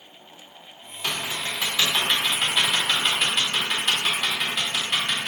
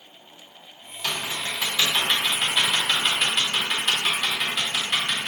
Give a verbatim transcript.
(no speech)